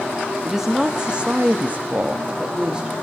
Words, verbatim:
It is not society's fault that those